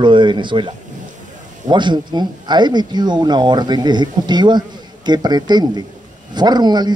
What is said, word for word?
de Venezuela. Washington ha emitido una orden ejecutiva que pretende formalizar